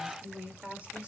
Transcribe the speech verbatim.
Iba yung taas na